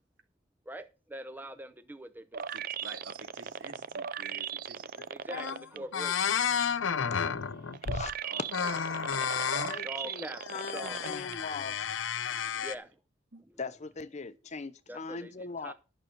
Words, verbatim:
right? That allow them to do what they're doing. Like a fictitious entity, created fictitious. Exactly, the corporation. All captions. Yeah. That's what they did. Change times and law.